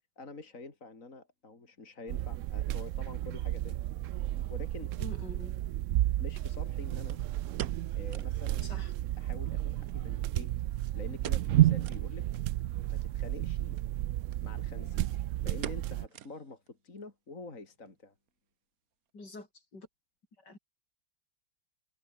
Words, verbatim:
أنا مش هينفع إن أنا أو مش مش هينفع آآ هو طبعًا كل حاجة تنفع، ولكن إمم، إمم، إمم. مش في صالحي إن أنا آآ مثلًا صح. أحاول آخُد حقّي في البيت، لإن كده في مثال بيقول لِك ما تتخانقش مع الخنزير، لإن أنت هتتمرمغ في الطينة وهو هيستمتع. بالضبط. ب